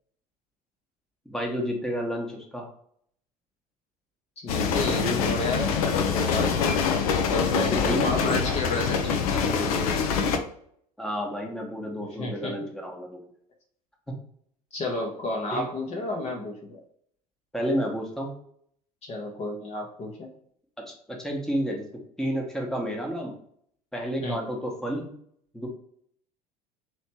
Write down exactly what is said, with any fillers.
भाई जो जीतेगा लंच उसका। ठीक है, ये भी हो गया। और मैं भी नहीं वहाँ पर लंच किया सच। हाँ भाई मैं पूरे दो सौ रुपये का लंच कराऊंगा तुम्हें। चलो कौन, आप ठीक। पूछ रहे हो और मैं पूछूंगा? पहले मैं पूछता हूँ। चलो कोई नहीं, आप पूछे। अच्छा अच्छा, एक चीज है जिसमें तीन अक्षर का मेरा नाम, पहले हम्म। काटो तो फल, दू-